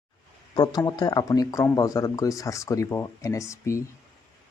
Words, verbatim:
প্ৰথমতে আপুনি ক্ৰম ব্ৰাউজাৰত গৈ চাৰ্চ কৰিব এন এছ পি